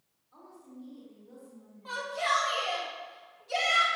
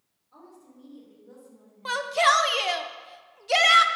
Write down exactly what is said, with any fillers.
Almost immediately, Wilson was